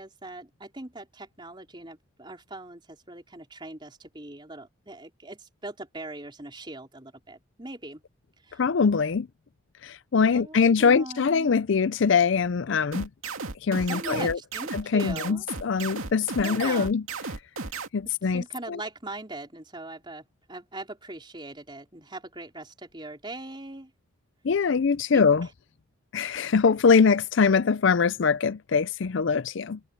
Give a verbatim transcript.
is that I think that technology and our phones has really kind of trained us to be a little, it's built up barriers and a shield a little bit, maybe. Probably. Well, I I enjoyed chatting with you today and, um, hearing So about your much. Thank you. opinions on this matter, Yeah. and it's Seem nice kind of to like-minded, and so I've, uh, I've I've appreciated it. And have a great rest of your day. Yeah, you too. Hopefully next time at the farmer's market, they say hello to you.